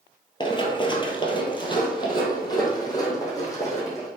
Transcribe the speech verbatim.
(no speech)